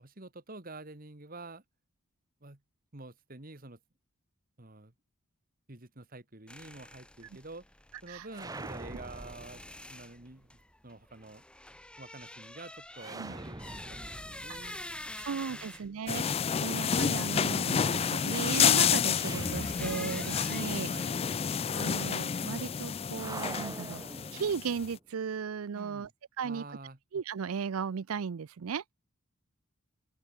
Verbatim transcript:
お仕事とガーデニングはは、もうすでにそのその休日のサイクルにも入ってるけど、その分なんか映画なのに、その他の細かな趣味がちょっと増える感じなんですかね。そうですね。やっぱりあの、家の中で仕事してるのに、あの、割とこう、なんだろう、非現実のうん。世界に行くたああ。めに、あの、映画を見たいんですね。